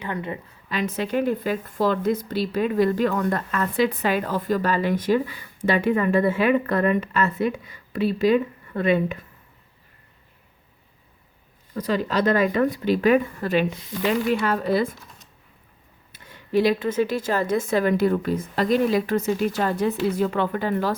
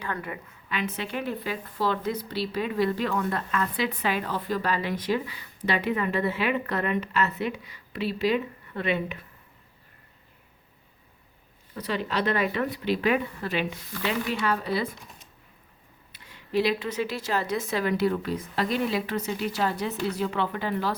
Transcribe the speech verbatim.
three hundred. And second effect for this prepaid will be on the asset side of your balance sheet, that is under the head current asset, prepaid rent. Sorry, other items, prepaid rent. Then we have is electricity charges seventy rupees. Again, electricity charges is your profit and loss